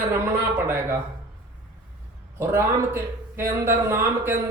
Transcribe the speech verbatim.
रमना पड़ेगा और राम के, के अंदर नाम के अंदर